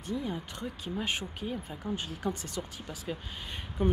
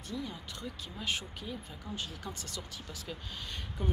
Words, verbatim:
dit un truc qui m'a choqué, enfin quand je l'ai, quand c'est sorti, parce que comme